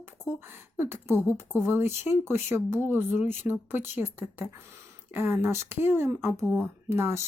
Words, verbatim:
губку, ну таку губку величеньку, щоб було зручно почистити наш килим або наш